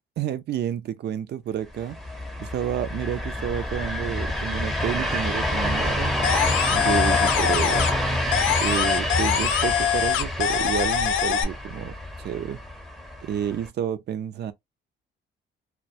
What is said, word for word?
Bien, te cuento por acá. Estaba, mira que estaba acabando de ver como una peli que me recomendaron de superhéroes. Eh, pues es poco para eso, pero igual me pareció como chévere. Eh, y estaba pensando